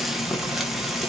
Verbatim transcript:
(no speech)